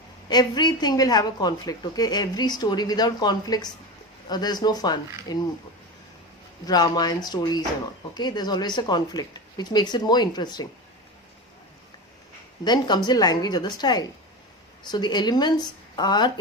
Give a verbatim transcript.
Everything will have a conflict, okay? Every story without conflicts, uh, there's no fun in drama and stories and all, okay? There's always a conflict, which makes it more interesting. Then comes the language of the style. So the elements are